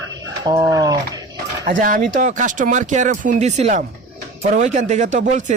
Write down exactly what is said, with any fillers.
ও আচ্ছা, আমি তো কাস্টমার কেয়ারে ফোন দিছিলাম, পরে ওইখান থেকে তো বলছে